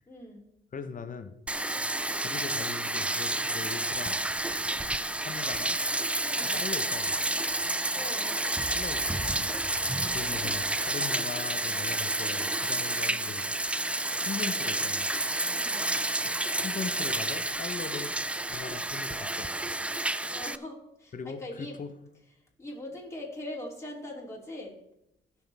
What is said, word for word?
음. 그래서 나는 그리고 다니는 게 내 일수가 하늘다가 빨려 있다. 빨려 있다. 그래서 다른 나라도 내가 갈 때 부장으로 하는 게 신전치가 있잖아. 신전치를 가서 빨래를 그 나라 손으로 갔어. 그리고 그러니까 그 이, 도... 이 모든 게 계획 없이 한다는 거지?